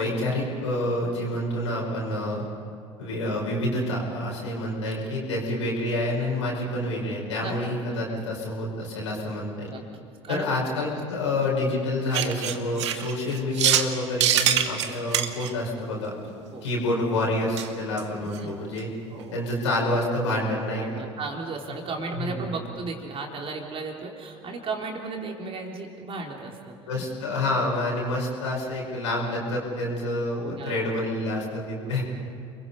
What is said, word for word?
वैचारिक अ, जे म्हणतो ना आपण अ, वि अ, विविधता असे म्हणता येईल, की त्याची वेगळी आहे आणि माझी पण वेगळी आहे. त्यामुळेही नक्कीच. कदाचित असं होत असेल असं म्हणता येईल. नक्कीच. तर कारण आजकाल अ, डिजिटल झाले सर्व. सोशल मीडियावर वगैरे पण आपलं होत असतं बघा. हो. कीबोर्ड वॉरियर्स ज्याला आपण म्हणतो. म्हणजे हो, हो. त्यांचं चालू असतं भांडण नाही का? भांडण चालूच असतं आणि कमेंटमध्ये आपण बघतो देखील हा त्याला रिप्लाय देतोय आणि कमेंटमध्ये ते एकमेकांची भांडत असतात. मस्त हां आणि मस्त असं एक लांब नंतर त्यांचं थ्रेड बनलेलं असतं तिथे.